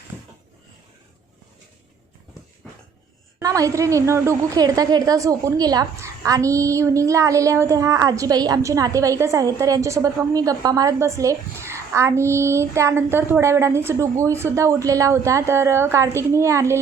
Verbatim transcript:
ना मैत्रिणींनो, डुगू खेळता खेळता झोपून गेला आणि इव्हनिंगला आलेल्या होत्या ह्या आजीबाई, आमचे नातेवाईकच आहेत. तर यांच्यासोबत मग मी गप्पा मारत बसले आणि त्यानंतर थोड्या वेळानेच डुगूसुद्धा उठलेला होता. तर कार्तिकने आणलेले